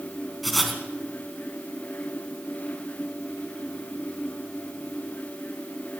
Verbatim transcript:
(no speech)